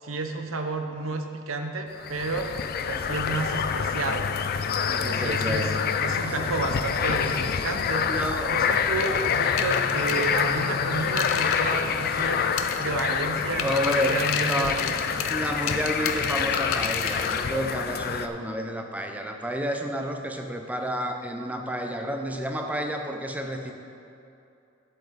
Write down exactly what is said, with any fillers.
Sí es un sabor, no es picante, pero sí es más especial. Es, es, es un taco bastante picante. Hombre, no, la mundialmente famosa paella. Creo que habrás oído alguna vez de la paella. La paella es un arroz que se prepara en una paella grande. Se llama paella porque es el recipiente